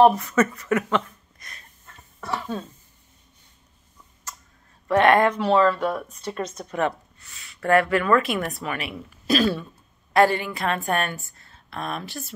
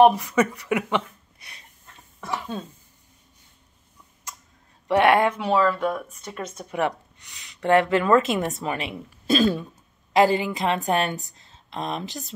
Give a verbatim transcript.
before you put them on. But I have more of the stickers to put up. But I've been working this morning, editing content, um, just